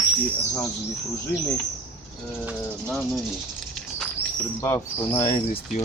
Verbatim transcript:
ці газові пружини на нові. Придбав на Екзисті